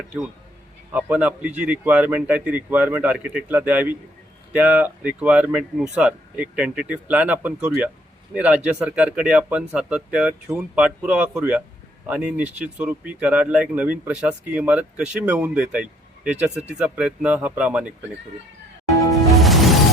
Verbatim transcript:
ठेवून आपण आपली जी रिक्वायरमेंट आहे ती रिक्वायरमेंट आर्किटेक्टला द्यावी, त्या रिक्वायरमेंटनुसार एक टेंटेटिव्ह प्लॅन आपण करूया आणि राज्य सरकारकडे आपण सातत्य ठेवून पाठपुरावा करूया आणि निश्चित स्वरूपी कराडला एक नवीन प्रशासकीय इमारत कशी मिळवून देता येईल याच्यासाठीचा प्रयत्न हा प्रामाणिकपणे करूया.